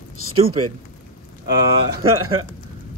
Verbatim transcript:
stupid. Uh,